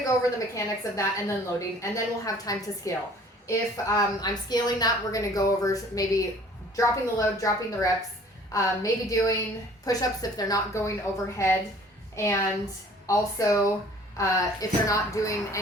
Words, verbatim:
Go over the mechanics of that and then loading, and then we'll have time to scale. If um, I'm scaling that, we're going to go over maybe dropping the load, dropping the reps, um, maybe doing push-ups if they're not going overhead, and also uh, if they're not doing any